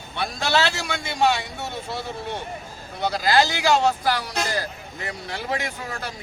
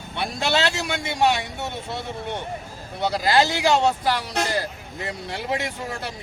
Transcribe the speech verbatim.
వందలాది మంది మా హిందువులు సోదరులు ఒక ర్యాలీగా వస్తూ ఉంటే మేము నిలబడి చూడటం